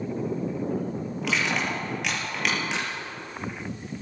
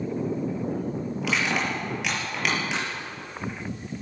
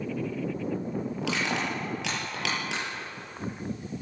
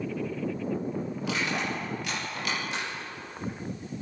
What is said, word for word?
(no speech)